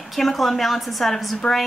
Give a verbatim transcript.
chemical imbalance inside of his brain.